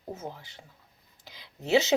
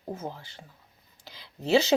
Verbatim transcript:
уважно. Віршик